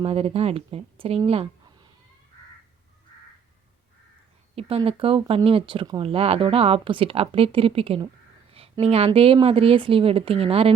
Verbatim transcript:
மாதிரி தான் அடிப்பேன். சரிங்களா? இப்போ அந்த கர்வ் பண்ணி வச்சுருக்கோம்ல, அதோட ஆப்போசிட் அப்படியே திருப்பிக்கணும். நீங்கள் அதே மாதிரியே ஸ்லீவ் எடுத்திங்கன்னா